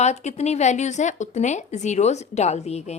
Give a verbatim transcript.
बाद कितनी वैल्यूज़ हैं उतने ज़ीरोज़ डाल दिए गए।